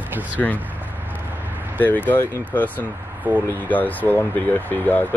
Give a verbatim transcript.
to the screen. There we go, in person for you guys, well on video for you guys. But